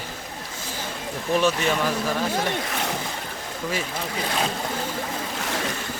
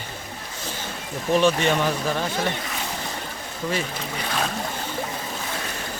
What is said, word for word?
polo দিয়ে মাছ ধরা আসলে খুবই